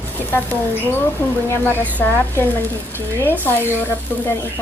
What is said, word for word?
Kita tunggu bumbunya meresap dan mendidih. Sayur rebung dan ikan